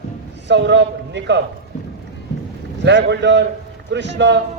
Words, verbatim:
Saurabh Nikam, flag holder Krishna